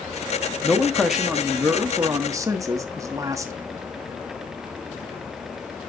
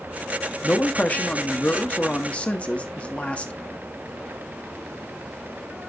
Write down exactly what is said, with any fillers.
No impression on the nerve or on the senses is lasting.